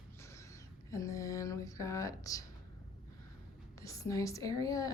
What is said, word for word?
And then we've got this nice area